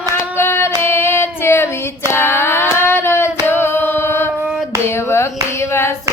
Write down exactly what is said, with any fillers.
કરે છે વિચાર જો દેવકી વાસુ